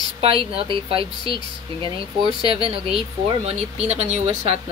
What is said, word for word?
five, okay, five six, yung ganing four seven, okay, eight four, mo ni pinaka newest hot